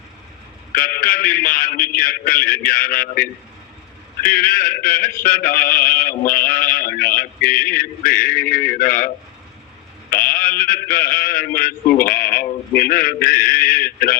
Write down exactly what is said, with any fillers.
कक्का दिन में आदमी की अक्कल है ज्ञान आते, फिरत सदा माया के प्रेरा, काल कर्म स्वभाव गुण भेरा,